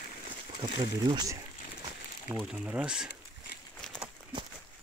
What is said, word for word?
Пока проберешься. Вот он раз.